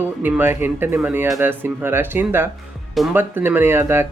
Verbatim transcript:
ನಿಮ್ಮ ಎಂಟನೇ ಮನೆಯಾದ ಸಿಂಹರಾಶಿಯಿಂದ ಒಂಬತ್ತನೇ ಮನೆಯಾದ